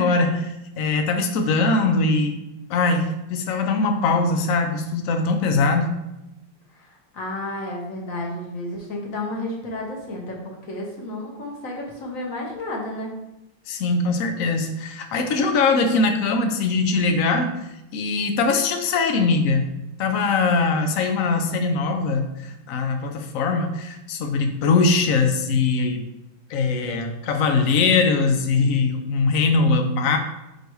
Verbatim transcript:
agora. É, tava estudando e, ai, precisava dar uma pausa, sabe? O estudo tava tão pesado. Ah, é verdade. Às vezes tem que dar uma respirada assim, até porque senão não consegue absorver mais nada, né? Sim, com certeza. Aí tô jogado aqui na cama, decidi te ligar e tava assistindo série, amiga. Tava, saiu uma série nova na, na plataforma sobre bruxas e é, cavaleiros e um reino má.